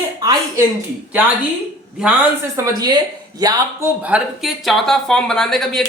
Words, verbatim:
I N G, क्या जी, ध्यान से समझिए, ये आपको वर्ब के चौथा फॉर्म बनाने का भी एक